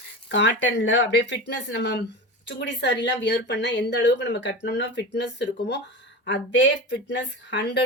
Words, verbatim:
காட்டனில் அப்படியே ஃபிட்னஸ் நம்ம சுங்குடி சாரிலாம் வியர் பண்ணால் எந்த அளவுக்கு நம்ம கட்டினோம்னா ஃபிட்னஸ் இருக்குமோ அதே ஃபிட்னஸ் ஹண்ட்ரட்